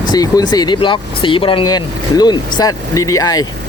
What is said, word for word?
สี่คูณสี่ดิฟล็อกสีบรอนเงินรุ่น แซด ดี ดี ไอ